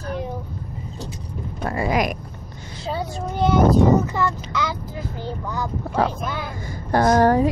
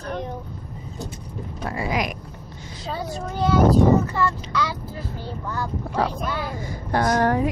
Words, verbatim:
two. All right. So we had two cups after three, Mom. Uh,